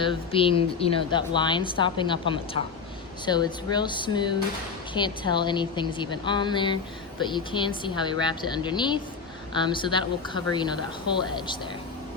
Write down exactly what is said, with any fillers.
of being, you know, that line stopping up on the top. So it's real smooth, can't tell anything's even on there, but you can see how he wrapped it underneath, um, so that will cover, you know, that whole edge there.